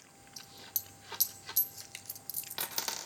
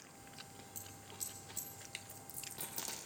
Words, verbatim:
(no speech)